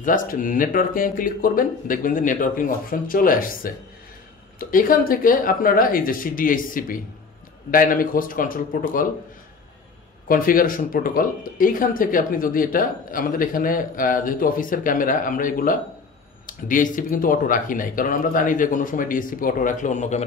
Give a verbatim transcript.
Just networking এ click করবেন, দেখবেন যে নেটওয়ার্কিং অপশন চলে আসছে। তো এখান থেকে আপনারা এই যে সিডিএইচসিপি dynamic host control protocol configuration protocol, তো এইখান থেকে আপনি যদি এটা আমাদের এখানে যেহেতু অফিসের ক্যামেরা আমরা এগুলা ডিএইচসিপি কিন্তু অটো রাখি নাই, কারণ আমরা জানি যে কোনো সময় ডিএইচসিপি অটো রাখলে অন্য ক্যামেরা